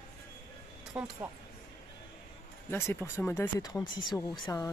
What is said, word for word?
trente-trois. Là, c'est pour ce modèle, c'est trente-six euros. C'est un